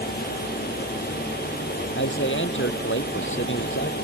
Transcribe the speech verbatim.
As they entered, Blake was sitting beside